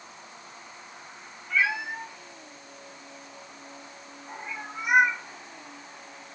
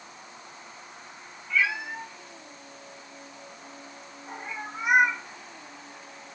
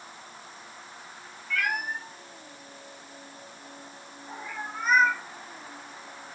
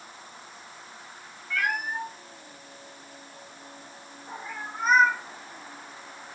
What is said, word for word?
(no speech)